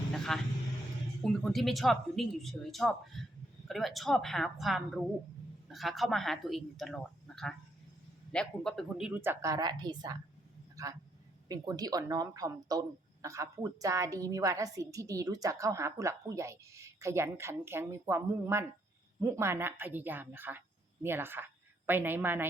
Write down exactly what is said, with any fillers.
นะคะคุณเป็นคนที่ไม่ชอบอยู่นิ่งอยู่เฉยชอบเขาเรียกว่าชอบหาความรู้นะคะเข้ามาหาตัวเองอยู่ตลอดนะคะและคุณก็เป็นคนที่รู้จักกาลเทศะนะคะเป็นคนที่อ่อนน้อมถ่อมตนนะคะพูดจาดีมีวาทศิลป์ที่ดีรู้จักเข้าหาผู้หลักผู้ใหญ่ขยันขันแข็งมีความมุ่งมั่นมุมานะพยายามนะคะเนี่ยแหละค่ะไปไหนมาไหน